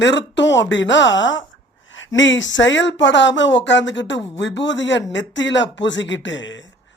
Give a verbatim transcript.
நிறுத்தும் அப்படின்னா நீ செயல்படாமல் உக்காந்துக்கிட்டு விபூதியை நெத்தியில் பூசிக்கிட்டு